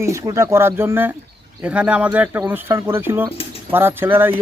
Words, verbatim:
স্কুলটা করার জন্যে এখানে আমাদের একটা অনুষ্ঠান করেছিল পাড়ার ছেলেরা